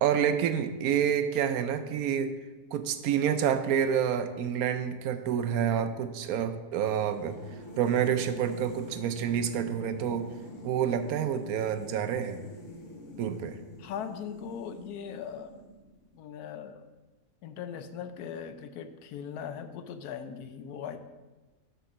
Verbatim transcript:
और लेकिन ये क्या है ना कि कुछ तीन या चार प्लेयर इंग्लैंड का टूर है और कुछ रोमेरो शेफर्ड का कुछ वेस्ट इंडीज का टूर है, तो वो लगता है वो अ, जा रहे हैं टूर पे। हाँ, जिनको ये इंटरनेशनल क्रिकेट खेलना है वो तो जाएंगे ही, वो आई